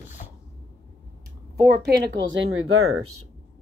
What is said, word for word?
Four of Pentacles in reverse.